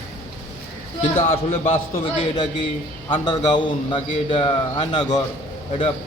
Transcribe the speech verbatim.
কিন্তু আসলে বাস্তবে কি এটা কি আন্ডারগ্রাউন্ড নাকি এটা আয়নাঘর, এটা